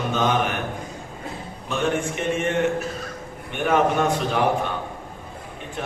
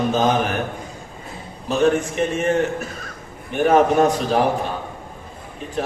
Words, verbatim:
अंदार है, मगर इसके लिए मेरा अपना सुझाव था